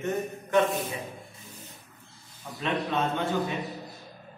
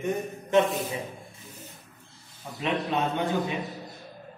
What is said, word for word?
करती है। Blood plasma जो है